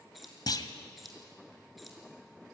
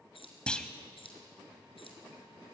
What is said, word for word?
(no speech)